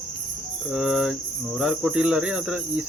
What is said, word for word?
ನೂರಾರು ಕೋಟಿ ಇಲ್ಲ ರೀ, ಆದ್ರೆ ಈ